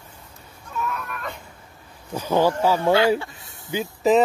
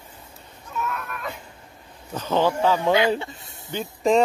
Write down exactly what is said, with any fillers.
Ồ, ta mới biết té.